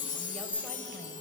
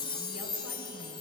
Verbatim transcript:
on the outside lane.